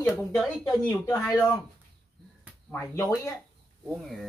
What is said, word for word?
giờ còn chơi ít chơi nhiều chơi hay luôn. Mày dối á. Uống